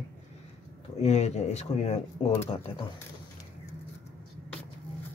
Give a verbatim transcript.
तो ये इसको भी मैं गोल कर देता हूँ।